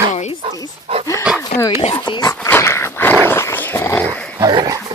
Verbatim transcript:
Who is this? Who is this?